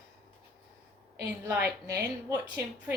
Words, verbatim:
enlightening watching Prince